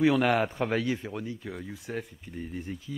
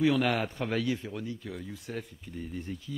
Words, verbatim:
Oui, on a travaillé, Véronique, Youssef et puis les, les équipes.